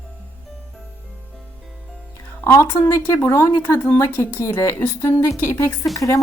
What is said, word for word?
Altındaki brownie tadında kekiyle üstündeki ipeksi krema